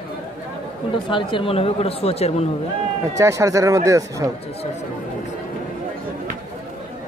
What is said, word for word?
কোনটা সাড়ে চার মন হবে, কোনটা সোয়া চার মন হবে। চার সাড়ে চারের মধ্যে আছে সব।